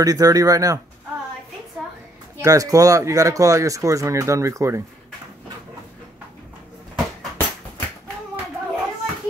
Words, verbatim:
thirty thirty right now? Uh, I think so. Yeah, guys, call out. You gotta call out your scores when you're done recording.